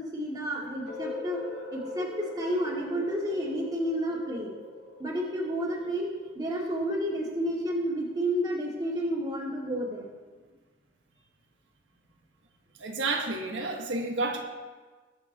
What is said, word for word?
Sida, except except sky, unable to see anything in the plane. But if you go the train, there are so many destinations within the destination you want to go there. Exactly, you know. So you got